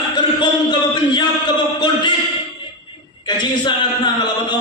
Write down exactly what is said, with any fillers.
Kempong ke penyap ke pokondit kajing saat na halaman